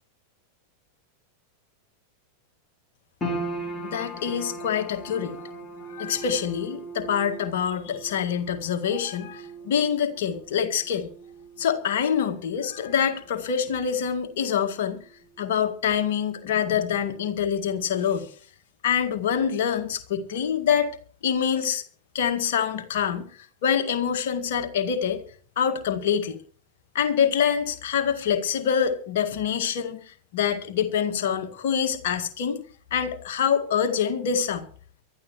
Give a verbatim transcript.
That is quite accurate, especially the part about silent observation being a kid, like skill. So I noticed that professionalism is often about timing rather than intelligence alone, and one learns quickly that emails can sound calm while emotions are edited out completely. And deadlines have a flexible definition that depends on who is asking and how urgent they sound.